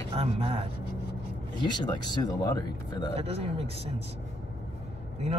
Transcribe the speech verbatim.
I'm mad. You should like sue the lottery for that. That doesn't even make sense.